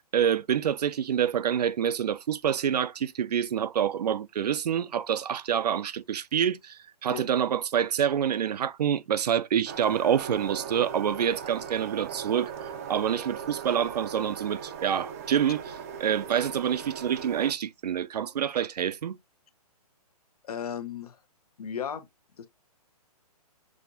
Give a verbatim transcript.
Äh, bin tatsächlich in der Vergangenheit mehr so in der Fußballszene aktiv gewesen, habe da auch immer gut gerissen, habe das acht Jahre am Stück gespielt, hatte dann aber zwei Zerrungen in den Hacken, weshalb ich damit aufhören musste, aber will jetzt ganz gerne wieder zurück, aber nicht mit Fußball anfangen, sondern so mit, ja, Gym. Äh, weiß jetzt aber nicht, wie ich den richtigen Einstieg finde. Kannst du mir da vielleicht helfen? Ähm, ja, das